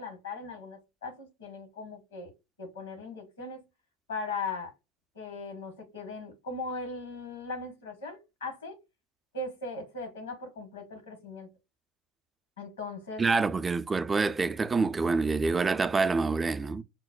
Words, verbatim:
implantar en algunos casos, tienen como que, que ponerle inyecciones para que no se queden, como el, la menstruación hace que se, se detenga por completo el crecimiento. Entonces, Claro, porque el cuerpo detecta como que, bueno, ya llegó la etapa de la madurez, ¿no?